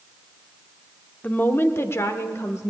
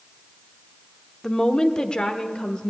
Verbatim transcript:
The moment the dragon comes